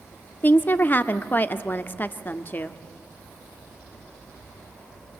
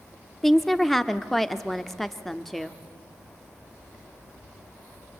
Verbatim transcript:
Things never happen quite as one expects them to.